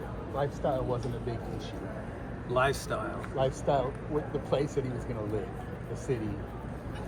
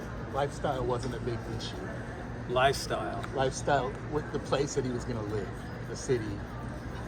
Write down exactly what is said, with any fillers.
Lifestyle wasn't a big issue. Lifestyle? Lifestyle with the place that he was going to live, the city.